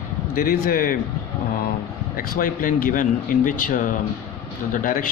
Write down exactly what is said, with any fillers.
there is a uh, xy plane given in which uh, the direction